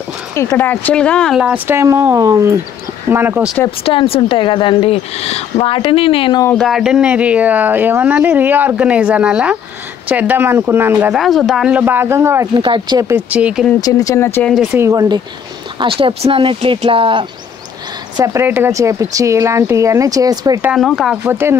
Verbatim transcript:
ఇక్కడ యాక్చువల్గా last time మనకు స్టెప్ స్టాండ్స్ ఉంటాయి కదండి, వాటిని నేను గార్డెన్ని రీ ఏమనాలి రీఆర్గనైజ్ అనాలా చేద్దాం అనుకున్నాను కదా. సో దానిలో భాగంగా వాటిని కట్ చేపించి చిన్న చిన్న చేంజెస్ ఇవ్వండి. ఆ స్టెప్స్ అన్నిట్లు ఇట్లా సెపరేట్గా చేపించి ఇలాంటివన్నీ చేసి పెట్టాను. కాకపోతే